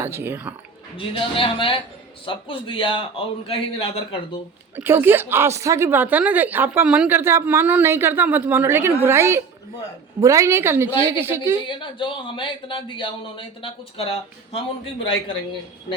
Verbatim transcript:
जी हाँ, जिन्होंने हमें सब कुछ दिया और उनका ही निरादर कर दो, क्योंकि आस्था की बात है ना। आपका मन करता है आप मानो, नहीं करता मत मानो, लेकिन बुराई बुराई नहीं करनी चाहिए किसी की ना। जो हमें इतना दिया, उन्होंने इतना कुछ करा, हम उनकी बुराई करेंगे?